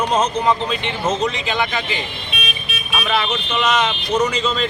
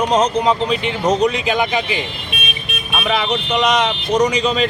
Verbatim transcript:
মহকুমা কমিটির ভৌগোলিক এলাকাকে আমরা আগরতলা পৌর নিগমের